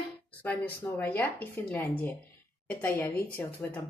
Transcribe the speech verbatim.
С вами снова я и Финляндия. Это я, видите, вот в этом